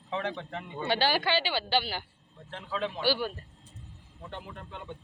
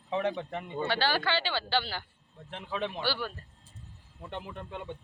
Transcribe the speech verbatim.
ખવડાય બધાને બધા ખવડાય તે બધાને બધાને ખવડાય મોટા મોટા મોટા પેલા